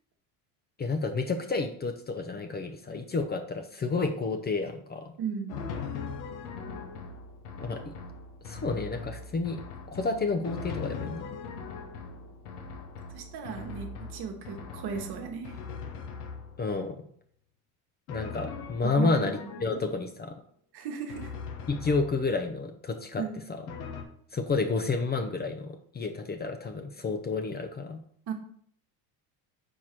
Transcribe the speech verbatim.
いや、なんかめちゃくちゃ一等地とかじゃない限りさ、いちおくあったらすごい豪邸やんか。うん。まあ、いそうね、なんか普通に戸建ての豪邸とかでもいいな。そしたらね、いちおく超えそうやね。うん。なんか、まあまあな立地のとこにさ、いちおくぐらいの土地買ってうん。さ、そこでごせんまんぐらいの家建てたら多分相当になるから。あ